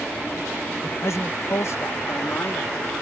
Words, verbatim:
President Colescott for Reminder.